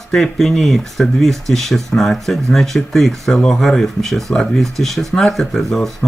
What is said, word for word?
В степені х це двісті шістнадцять, значить х це логарифм числа двісті шістнадцять за основу